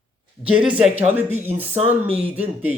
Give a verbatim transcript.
Geri zekalı bir insan mıydın? Değil.